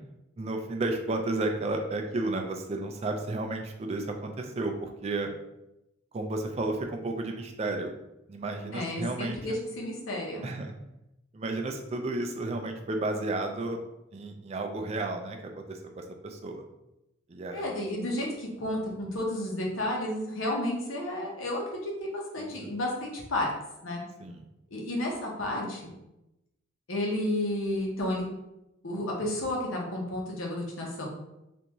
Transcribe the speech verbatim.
No fim das contas é aquela é aquilo, né, você não sabe se realmente tudo isso aconteceu, porque, como você falou, fica um pouco de mistério. Imagina se É, sempre realmente deixa esse mistério. imagina se tudo isso realmente foi baseado em em algo real, né, que aconteceu com essa pessoa. E É, aí e do jeito que conta com todos os detalhes, realmente você eu acreditei bastante, em uhum, bastante partes, né. sim, E e nessa parte, ele então ele o a pessoa que estava com ponto de aglutinação